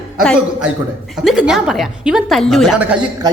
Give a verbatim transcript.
ഞാൻ പറയാം, ഇവൻ തല്ലൂല.